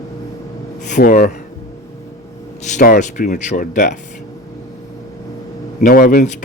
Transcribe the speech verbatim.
for Starr's premature death. No evidence